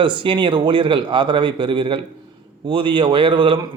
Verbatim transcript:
Senior ஊழியர்கள் ஆதரவை பெறுவீர்கள். ஊதிய உயர்வுகளும்